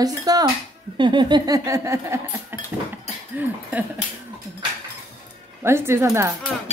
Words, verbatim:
맛있어? 맛있지, 선아? 응.